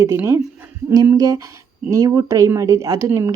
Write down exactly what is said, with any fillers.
ಇದ್ದೀನಿ. ನಿಮಗೆ ನೀವು ಟ್ರೈ ಮಾಡಿ ಅದು ನಿಮಗೆ